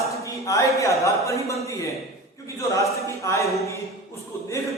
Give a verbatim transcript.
राष्ट्र की आय के आधार पर ही बनती है, क्योंकि जो राष्ट्र की आय होगी उसको देख